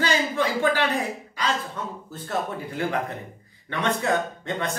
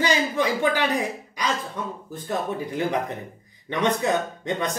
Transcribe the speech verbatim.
Important है, आज हम उसका ऊपर डिटेल में बात करें। नमस्कार, मैं